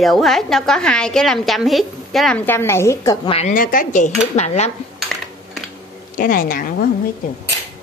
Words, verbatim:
Đủ hết, nó có hai cái năm trăm hít. Cái năm trăm này hít cực mạnh nha các chị, hít mạnh lắm. Cái này nặng quá không hít được.